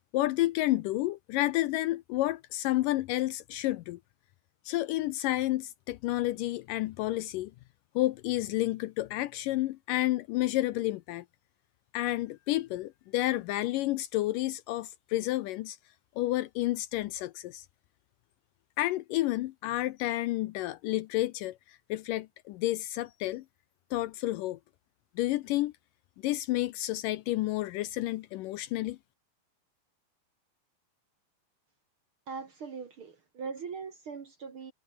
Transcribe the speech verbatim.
what they can do rather than what someone else should do. So, in science, technology, and policy, hope is linked to action and measurable impact. And people, they are valuing stories of perseverance over instant success. And even art and uh, literature reflect this subtle, thoughtful hope. Do you think this makes society more resilient emotionally? Absolutely. Resilience seems to be